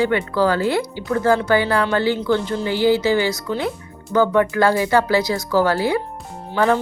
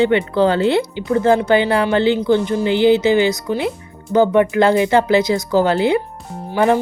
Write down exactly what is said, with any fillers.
పెట్టుకోవాలి. ఇప్పుడు దానిపైన మళ్ళీ ఇంకొంచెం నెయ్యి అయితే వేసుకుని బొబ్బట్లాగా అయితే అప్లై చేసుకోవాలి. మనం